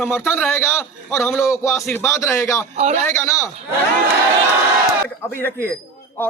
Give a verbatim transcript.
समर्थन रहेगा और हम लोगों को आशीर्वाद रहेगा रहेगा ना। अभी देखिए और